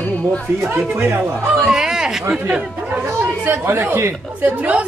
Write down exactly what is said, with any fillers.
Arrumou, filha, aqui foi ela. É. Olha aqui. Olha aqui. Você trouxe?